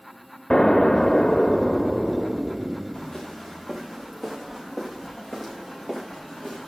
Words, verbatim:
(no speech)